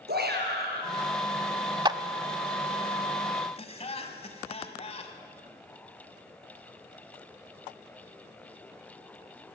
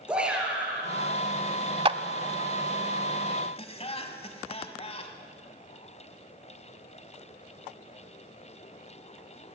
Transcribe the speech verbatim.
(no speech)